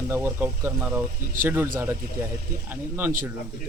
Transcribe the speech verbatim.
Workout करणार आहोत की शेड्यूल्ड झाडं किती आहेत ती आणि नॉन शेड्यूल्ड किती.